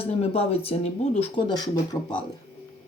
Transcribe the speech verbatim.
З ними бавитися не буду, шкода, щоб пропали.